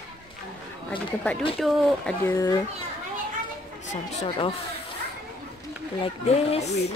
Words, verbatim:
Ada tempat duduk, ada some sort of like this.